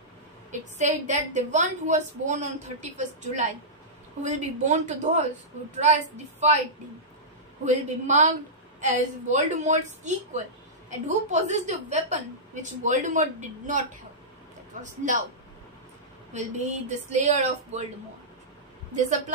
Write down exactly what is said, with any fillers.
It said that the one who was born on thirty-first July, who will be born to those who trust the fighting, who will be marked as Voldemort's equal, and who possessed a weapon which Voldemort did not have, that was love, will be the slayer of Voldemort. This applies